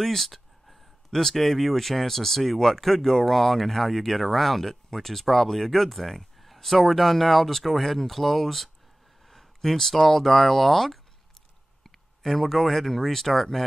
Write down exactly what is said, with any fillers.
least this gave you a chance to see what could go wrong and how you get around it, which is probably a good thing. So we're done now. Just go ahead and close the install dialog, and we'll go ahead and restart Mac.